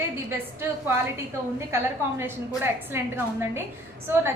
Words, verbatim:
The best క్వాలిటీతో ఉంది. Colour combination కూడా ఎక్సలెంట్ గా ఉందండి. సో